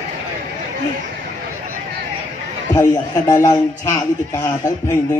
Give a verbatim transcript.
thầy cái đại lang cha đi từ cả tới phình